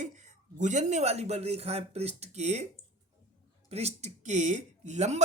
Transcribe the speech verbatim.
गुजरने वाली बल रेखाएं पृष्ठ के पृष्ठ के लंब